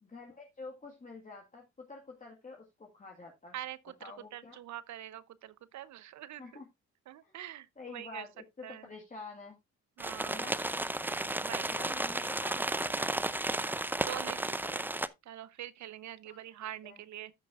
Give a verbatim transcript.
घर में जो कुछ मिल जाता कुतर कुतर के उसको खा जाता। अरे कुतर बताओ वो कुतर क्या। चूहा करेगा कुतर कुतर। सही वही कर बात, इससे सकता तो है। परेशान है। हाँ वही ना। तो नहीं, चलो फिर खेलेंगे अगली बारी हारने के लिए।